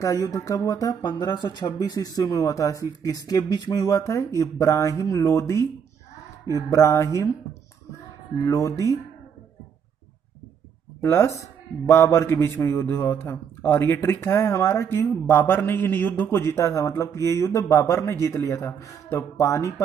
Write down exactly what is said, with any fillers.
का युद्ध कब हुआ था? पंद्रह सौ छब्बीस ईस्वी में हुआ था। किसके बीच में हुआ था? इब्राहिम लोदी इब्राहिम लोदी प्लस बाबर के बीच में युद्ध हुआ था। और ये ट्रिक है हमारा कि बाबर ने इन युद्ध को जीता था, मतलब ये युद्ध बाबर ने जीत लिया था। तो पानीपत